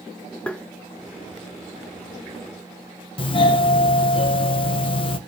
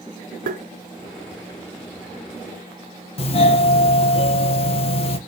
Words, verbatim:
(no speech)